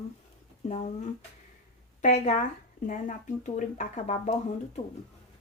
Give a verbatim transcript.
não pegar, né, na pintura e acabar borrando tudo.